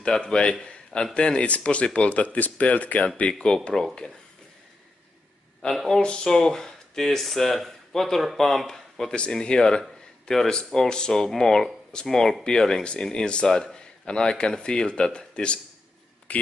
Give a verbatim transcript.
that way, and then it's possible that this belt can be go broken. And also this uh, water pump, what is in here, there is also more small bearings in inside, and I can feel that this